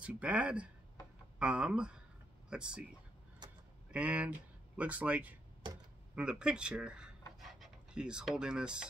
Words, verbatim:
too bad. Um, let's see. And looks like in the picture, he's holding this